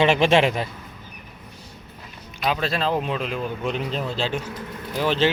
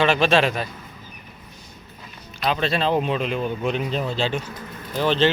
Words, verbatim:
થોડાક વધારે થાય. આપણે છે ને આવો મોટો લેવો હતો, ગોરીને જેવો જાડું એવો જઈ